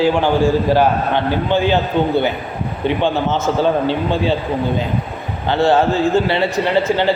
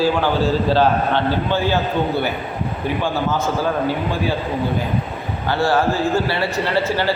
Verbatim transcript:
தேவன் அவர் இருக்கிறார், நான் நிம்மதியாக தூங்குவேன். குறிப்பாக அந்த மாதத்தில் நான் நிம்மதியாக தூங்குவேன். அது அது இது நினச்சி நினச்சி நினச்சி